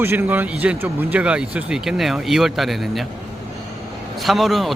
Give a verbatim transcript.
보시는 거는 이젠 좀 문제가 있을 수 있겠네요. 이월 달에는요. 삼월은